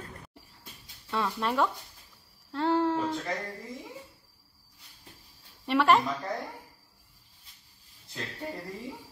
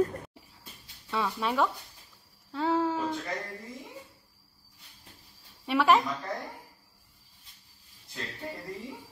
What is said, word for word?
mango, నిమ్మకాయ,